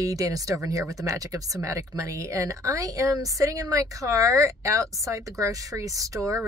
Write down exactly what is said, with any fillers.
Dana Stovern here with the Magic of Somatic Money, and I am sitting in my car outside the grocery store